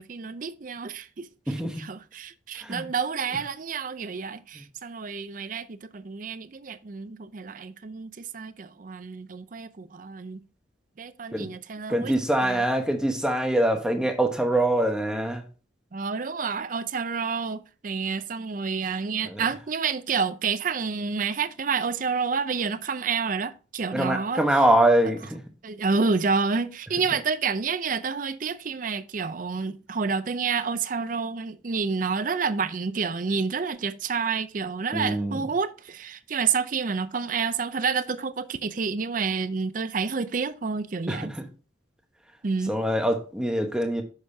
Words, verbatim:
khi nó deep nhau kiểu nó đấu đá lẫn nhau kiểu vậy. Xong rồi ngoài ra thì tôi còn nghe những cái nhạc thuộc thể loại countryside kiểu um, đồng quê của um, cái con gì nhỉ, Taylor Swift. Countryside á, countryside là phải nghe Otero rồi nè. Ờ đúng rồi, Otero thì xong rồi uh, nghe à, nhưng mà kiểu cái thằng mà hát cái bài Otero á bây giờ nó come out rồi đó, kiểu come nó come out rồi. Ừ trời ơi, nhưng mà tôi cảm giác như là tôi hơi tiếc khi mà kiểu hồi đầu tôi nghe Otero nhìn nó rất là bảnh, kiểu nhìn rất là đẹp trai, kiểu rất là thu hút, nhưng mà sau khi mà nó come out xong, thật ra là tôi không có kỳ thị nhưng mà tôi thấy hơi tiếc thôi kiểu vậy. Ừ. Xong rồi như, như